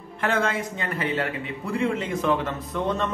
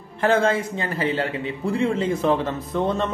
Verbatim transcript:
Hello guys, ഞാൻ ഹരിലാർക്കിന്റെ പുതിയ വീഡിയോയിലേക്ക് സ്വാഗതം. സോ നമ്മൾ